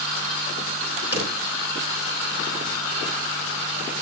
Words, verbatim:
(no speech)